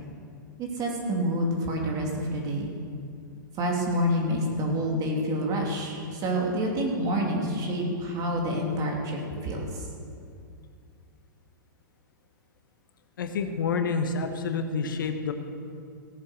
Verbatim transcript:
It sets the mood for the rest of the day. Fast morning makes the whole day feel rushed. So, do you think mornings shape how the entire trip feels? I think mornings absolutely shape the